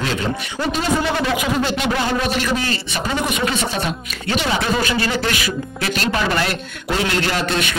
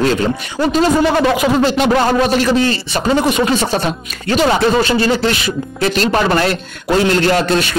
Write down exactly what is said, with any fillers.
हुई फिल्म। उन तीनों फिल्मों का बॉक्स ऑफिस पे इतना बुरा हाल हुआ था कि कभी सपने में कोई सोच नहीं सकता था। ये तो राकेश रोशन जी ने क्रिश के तीन पार्ट बनाए, कोई मिल गया, क्रिश